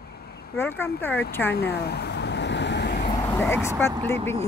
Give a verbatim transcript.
Welcome to our channel, The Expat Living